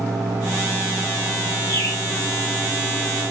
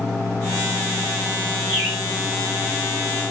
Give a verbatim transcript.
(no speech)